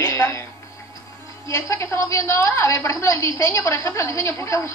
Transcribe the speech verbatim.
Eh, y esto que estamos viendo ahora, a ver, por ejemplo, el diseño, por ejemplo, el diseño puro.